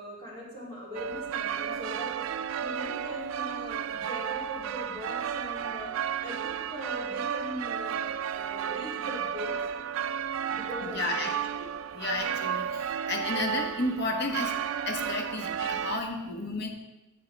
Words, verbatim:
uh, conduct some awareness campaigns so that people can uh, get out of their box, and uh, I think uh, they can uh, reach their goals because of Yeah, that. act- yeah, actually. And another important as- aspect is how human